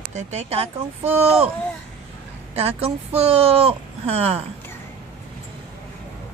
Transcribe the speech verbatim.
弟弟打功夫，打功夫，哈。